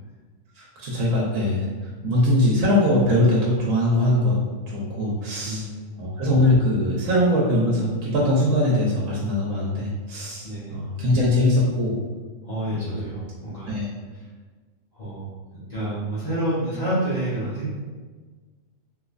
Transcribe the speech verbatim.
그쵸. 자기가 예. 뭐든지 새로운 거 배울 때도 좋아하는 거 하는 거 좋고 어 그래서 오늘 그 새로운 걸 배우면서 기뻤던 순간에 대해서 말씀 나눠 봤는데 어 네네. 굉장히 재밌었고 어 예 그 저도요. 뭔가 예. 어 그러니까 뭐 새로운 사람들의 그런 생